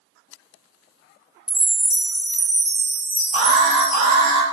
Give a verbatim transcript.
(no speech)